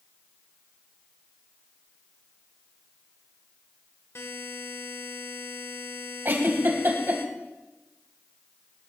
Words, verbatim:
(no speech)